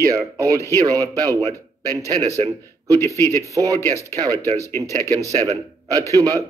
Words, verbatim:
Here, old hero of Bellwood, Ben Tennyson, who defeated four guest characters in Tekken seven. Akuma,